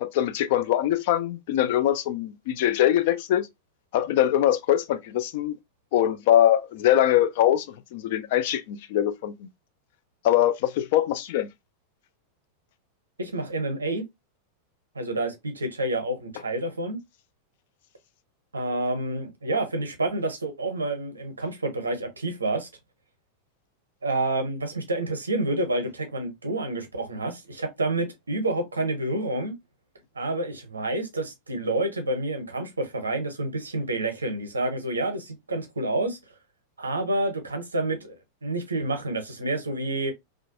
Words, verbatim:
habe dann mit Taekwondo angefangen, bin dann irgendwann zum B J J gewechselt, habe mir dann irgendwann das Kreuzband gerissen und war sehr lange raus und habe dann so den Einstieg nicht wieder gefunden. Aber was für Sport machst du denn? Ich mache M M A, also da ist B J J ja auch ein Teil davon. Ähm, ja, finde ich spannend, dass du auch mal im, im Kampfsportbereich aktiv warst. Ähm, was mich da interessieren würde, weil du Taekwondo angesprochen hast, ich habe damit überhaupt keine Berührung, aber ich weiß, dass die Leute bei mir im Kampfsportverein das so ein bisschen belächeln. Die sagen so, ja, das sieht ganz cool aus, aber du kannst damit nicht viel machen. Das ist mehr so wie